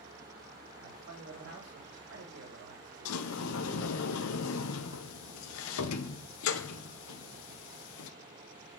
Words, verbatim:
Funny little house. I didn't do it.